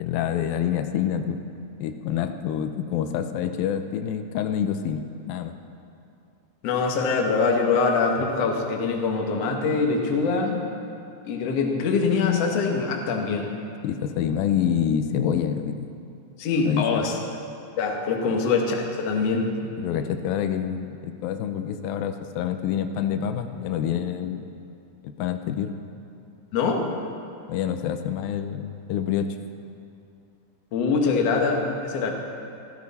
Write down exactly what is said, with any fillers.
La de la línea Signature, que es con harto, que es como salsa de cheddar, tiene carne y tocino, nada más. No, esa no la he probado, yo probaba la Clubhouse, que tiene como tomate, lechuga, y creo que, creo que tenía salsa de Mac también. Sí, salsa de Mac y cebolla, creo que. Sí, oh, ya, pero es como súper chacha también. Pero cachaste ahora que todas esas hamburguesas ahora solamente tienen pan de papa, ya no tienen el, el pan anterior. ¿No? O ya no se hace más el, el brioche. Pucha, qué lata, ese era.